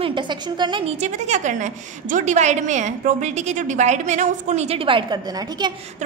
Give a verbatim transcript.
Intersection करना है, नीचे पता क्या करना है, जो डिवाइड में है, प्रोबेबिलिटी के जो डिवाइड में है ना उसको नीचे डिवाइड कर देना है, ठीक है। तो